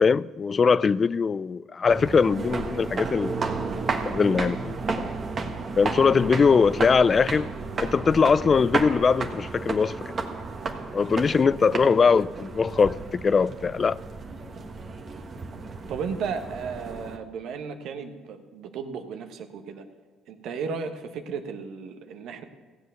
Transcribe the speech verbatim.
فاهم؟ وسرعه الفيديو على فكره من ضمن ضمن الحاجات اللي استخدمناها يعني. فاهم؟ سرعه الفيديو تلاقيها على الاخر، انت بتطلع اصلا الفيديو اللي بعده انت مش فاكر الوصفه كده. ما تقوليش ان انت هتروح بقى وتطبخها وتفتكرها وبتاع، لا. طب انت آه، بما انك يعني ب- بتطبخ بنفسك وكده، انت ايه رأيك في فكرة ال... ان احنا